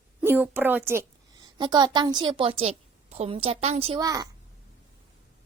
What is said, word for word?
New Project แล้วก็ตั้งชื่อโปรเจกต์ผมจะตั้งชื่อว่า